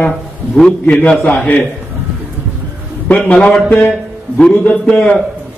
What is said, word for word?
भूत घेण्याचं आहे. पण मला वाटतंय गुरुदत्त